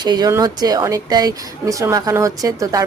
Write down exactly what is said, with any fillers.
সেই জন্য হচ্ছে অনেকটাই মিশ্রণ মাখানো হচ্ছে। তো তার